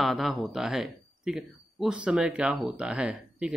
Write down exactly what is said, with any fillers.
आधा होता है, ठीक है, उस समय क्या होता है, ठीक है।